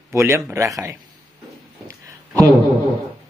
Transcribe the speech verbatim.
William Ragai.